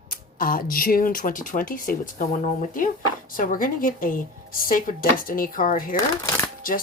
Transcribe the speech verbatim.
uh, June twenty twenty. See what's going on with you. So we're going to get a Sacred Destiny card here, just